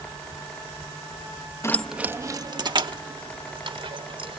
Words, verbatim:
(no speech)